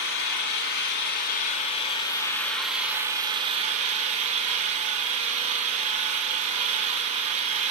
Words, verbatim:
(no speech)